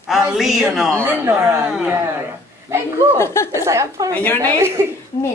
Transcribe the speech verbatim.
Ah, Leonora. Leonora, yeah. And cool. It's like I'm part of. And your name?